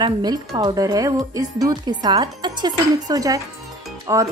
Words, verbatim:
milk powder है वो इस दूध के साथ अच्छे से मिक्स हो जाए और